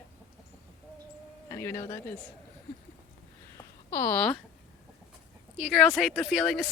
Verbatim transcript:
I don't even know what that is. Aw. You girls hate the feeling of